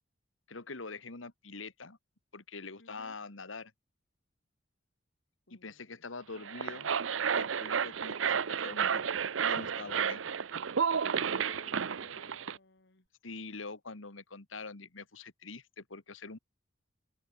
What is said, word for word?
Creo que lo dejé en una pileta porque le Ujú. gustaba nadar y pensé que estaba dormido y el pollito como que se aprovechó un poco y ya no estaba ahí. Mm, Sí, luego cuando me contaron y me puse triste porque hacer un